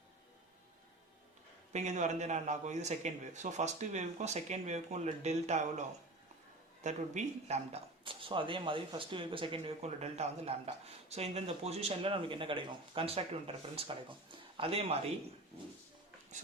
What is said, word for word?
இப்போ இங்கேருந்து வரைஞ்சு நான் என்ன ஆகும், இது second wave. So first வேவுக்கும் second வேவுக்கும் உள்ள டெல்டா எவ்வளோ, that would be lambda. So அதே மாதிரி ஃபஸ்ட்டு வேவுக்கும் செகண்ட் வேவுக்கும் உள்ள டெல்டா வந்து லேம்டா. ஸோ இந்த பொசிஷனில் நமக்கு என்ன கிடைக்கும், கன்ஸ்ட்ரக்டிவ் இன்டர்ஃபரன்ஸ் கிடைக்கும். அதே மாதிரி